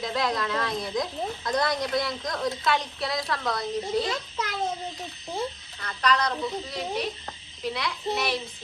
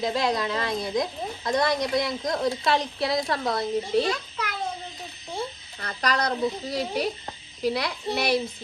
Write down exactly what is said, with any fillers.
ബാഗാണ് വാങ്ങിയത്. അത് വാങ്ങിയപ്പോ ഞങ്ങക്ക് ഒരു കളിക്കണ ഒരു സംഭവം കിട്ടി, ആ കളർ ബുക്ക് കിട്ടി, പിന്നെ നെയിംസ്